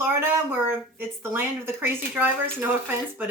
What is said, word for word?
Florida, where it's the land of the crazy drivers, no offense, but